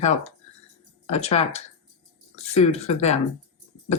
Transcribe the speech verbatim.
help attract food for them.